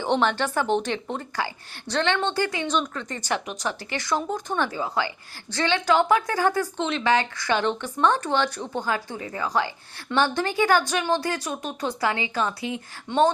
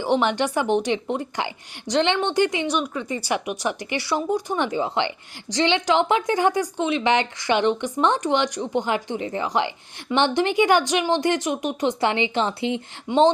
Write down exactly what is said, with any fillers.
ও মাদ্রাসা বোর্ডের পরীক্ষায় জেলার মধ্যে তিনজন কৃতী ছাত্রছাত্রীকে সংবর্ধনা দেওয়া হয়। জেলার টপারদের হাতে স্কুল ব্যাগ, স্মারক, স্মার্ট ওয়াচ উপহার তুলে দেওয়া হয়। মাধ্যমিকে রাজ্যের মধ্যে চতুর্থ স্থানে কাঁথি